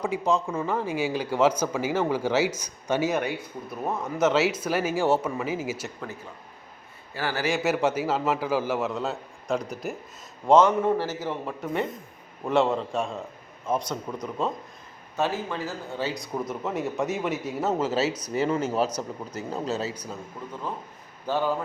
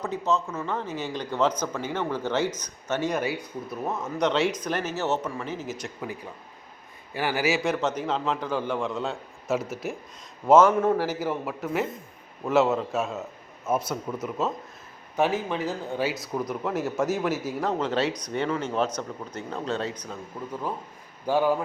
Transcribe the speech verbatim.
Property பார்க்கணுன்னா நீங்கள் எங்களுக்கு வாட்ஸ்அப் பண்ணிங்கன்னா உங்களுக்கு ரைட்ஸ் தனியாக ரைட்ஸ் கொடுத்துருவோம். அந்த ரைட்ஸில் நீங்கள் ஓப்பன் பண்ணி நீங்கள் செக் பண்ணிக்கலாம். ஏன்னா நிறைய பேர் பார்த்தீங்கன்னா அன்வான்டாக உள்ளே வரதெல்லாம் தடுத்துட்டு வாங்கணும்னு நினைக்கிறவங்க மட்டுமே உள்ளே வரதுக்காக ஆப்ஷன் கொடுத்துருக்கோம். தனி மனிதன் ரைட்ஸ் கொடுத்துருக்கோம். நீங்கள் பதிவு பண்ணிட்டீங்கன்னா உங்களுக்கு ரைட்ஸ் வேணும், நீங்கள் வாட்ஸ்அப்பில் கொடுத்தீங்கன்னா உங்களுக்கு ரைட்ஸ் நாங்கள் கொடுத்துட்றோம். தாராளமாக